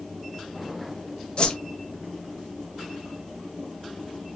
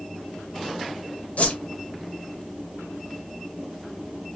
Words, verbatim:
(no speech)